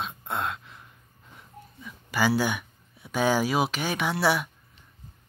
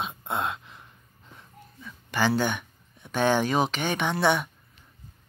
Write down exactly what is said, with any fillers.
Uh, uh, Panda, Bear, you okay, Panda?